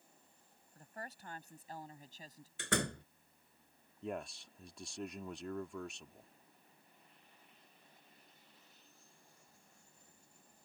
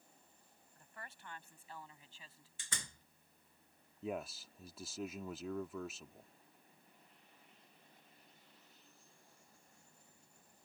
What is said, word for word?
For the first time since Eleanor had chosen to... Yes, his decision was irreversible.